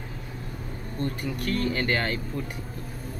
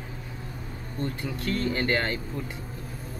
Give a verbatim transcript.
put in key, and then I put